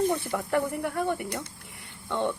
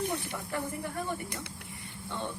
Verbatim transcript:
것이 맞다고 생각하거든요. 어,